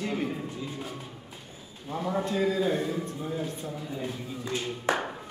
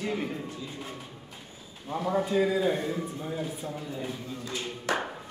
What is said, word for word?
ivi mama akateerera here mudzimai achitsanangura